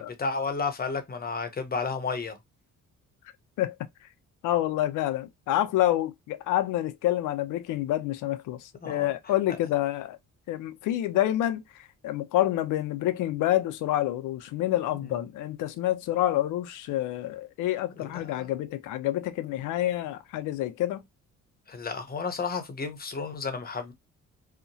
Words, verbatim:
بتاع ولع فقال لك ما انا هكب عليها ميه. اه والله فعلا، عارف لو قعدنا نتكلم عن بريكنج باد مش هنخلص. اه. آه، قول لي كده، آم، في دايما مقارنة بين بريكنج باد وصراع العروش، مين الأفضل؟ أنت سمعت صراع العروش؟ آه، إيه أكتر حاجة لا عجبتك؟ عجبتك النهاية حاجة زي كده؟ لا هو انا صراحه في جيم اوف ثرونز انا ما